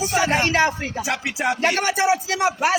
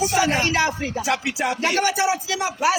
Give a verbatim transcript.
sana in Africa. Chapi chapi. Ngakaba charo tine mabhasi.